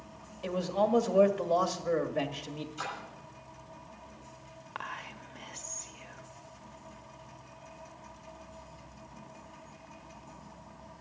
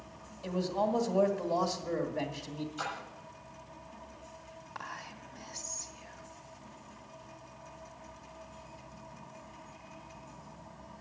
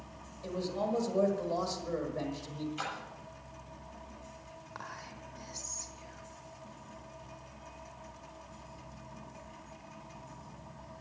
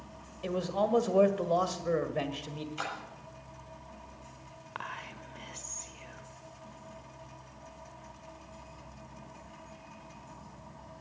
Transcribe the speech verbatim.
It was almost worth the loss of her revenge to meet you. I miss you.